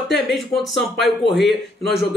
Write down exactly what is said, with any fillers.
até mesmo contra o Sampaio Corrêa, que nós jogamos